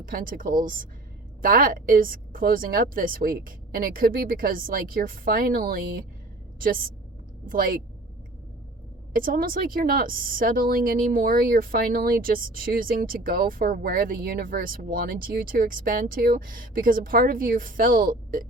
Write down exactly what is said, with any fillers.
Pentacles, that is closing up this week. And it could be because, like, you're finally just, like, it's almost like you're not settling anymore. You're finally just choosing to go for where the universe wanted you to expand to. Because a part of you felt